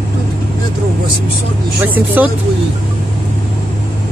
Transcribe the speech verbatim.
Метров восемьсот. восемьсот?